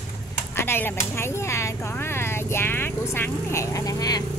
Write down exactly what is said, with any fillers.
Ở đây là mình thấy có giá của sắn hẹ nè ha.